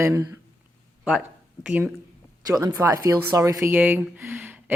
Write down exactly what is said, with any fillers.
Um, like, the, do you want them to like feel sorry for you?